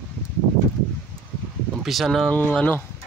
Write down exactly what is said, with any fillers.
Umpisa ng ano,